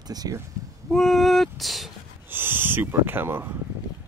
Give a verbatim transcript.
this year. What? Super camo.